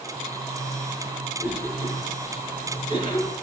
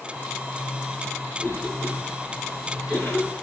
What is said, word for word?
(no speech)